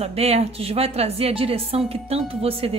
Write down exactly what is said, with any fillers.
abertos vai trazer a direção que tanto você